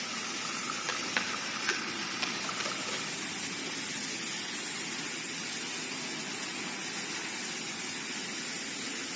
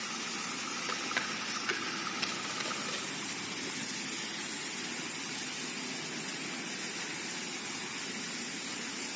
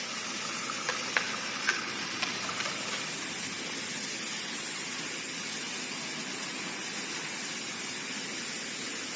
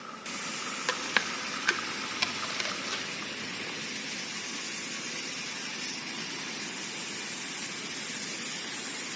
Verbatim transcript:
(no speech)